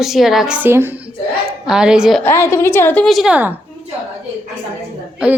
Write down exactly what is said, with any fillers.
বসিয়ে রাখছি। আর এই যে এই তুমি নিচে না তুমি নিচে না ওই